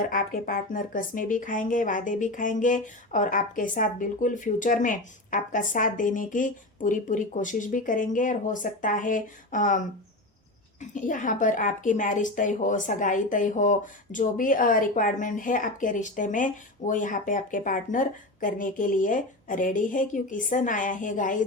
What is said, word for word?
और आपके पार्टनर कस्में भी खाएंगे, वादे भी खाएंगे और आपके साथ बिल्कुल फ्यूचर में आपका साथ देने की पूरी पूरी कोशिश भी करेंगे। और हो सकता है आ, यहाँ पर आपकी मैरिज तय हो, सगाई तय हो, जो भी रिक्वायरमेंट है आपके रिश्ते में वो यहाँ पे आपके पार्टनर करने के लिए रेडी है, क्योंकि सन आया है गाइस